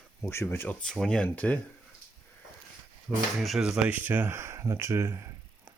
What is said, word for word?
musi być odsłonięty. Tu również jest wejście, znaczy